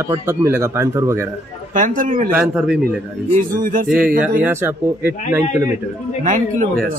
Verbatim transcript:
Airport तक मिलेगा, panther वगैरह। पैंथर भी मिलेगा? पैंथर भी मिलेगा। ये जू इधर से यहाँ से आपको eight nine kilometre nine kilometre